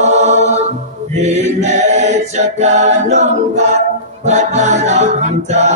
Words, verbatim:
He made Chakanunga, but not